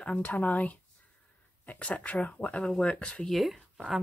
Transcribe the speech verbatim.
antennae, et cetera, whatever works for you. But I'm